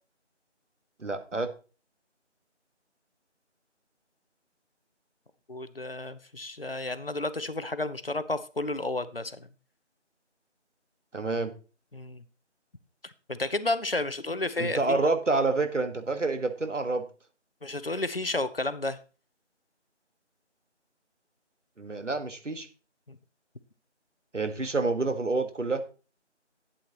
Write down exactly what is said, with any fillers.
لا. موجودة في الشقة، يعني أنا دلوقتي أشوف الحاجة المشتركة في كل الأوض مثلا. تمام. مم. أنت أكيد بقى مش مش هتقول لي في انت في قربت على فكرة، انت في اخر اجابتين قربت. مش هتقول لي فيشة والكلام ده. م- لا مش فيشة. هي الفيشة موجودة في الأوض كلها.